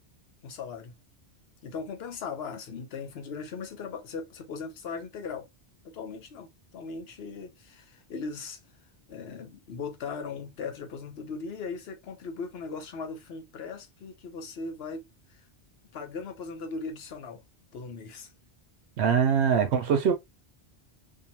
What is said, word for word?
um salário. Então compensava, ah, você não tem fundo de garantia, mas você, você, você aposenta com salário integral. Atualmente não. Atualmente eles é, botaram um teto de aposentadoria e aí você contribui com um negócio chamado Funpresp, que você vai pagando uma aposentadoria adicional todo mês. Ah, é como se fosse